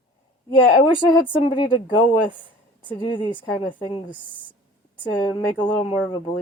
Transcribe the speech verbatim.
Yeah, I wish I had somebody to go with to do these kind of things to make a little more of a belief.